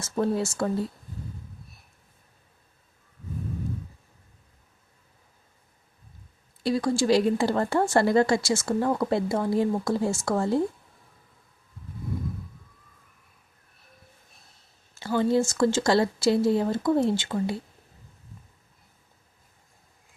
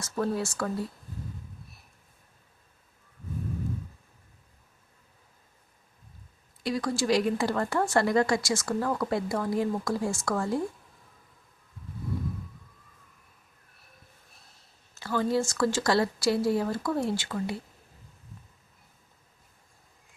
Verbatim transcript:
Spoon వేసుకోండి. ఇవి కొంచెం వేగిన తర్వాత సన్నగా కట్ చేసుకున్న ఒక పెద్ద ఆనియన్ ముక్కలు వేసుకోవాలి. ఆనియన్స్ కొంచెం కలర్ చేంజ్ అయ్యే వరకు వేయించుకోండి.